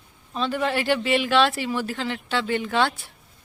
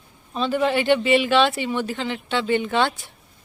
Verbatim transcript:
আমাদের এটা বেল গাছ, এই মধ্যখানেরটা বেল গাছ।